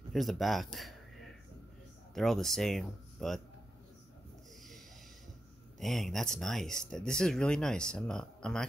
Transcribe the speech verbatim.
Here's the back. They're all the same, but dang, that's nice. This is really nice. I'm not. I'm actually.